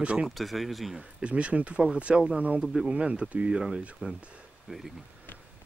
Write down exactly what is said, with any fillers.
Misschien, heb ik ook op tv gezien, ja. Is misschien toevallig hetzelfde aan de hand op dit moment dat u hier aanwezig bent? Weet ik niet.